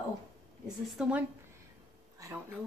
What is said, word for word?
Oh, is this the one? I don't know.